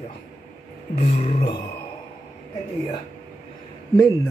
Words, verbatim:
Ja. Bra. En ja. Men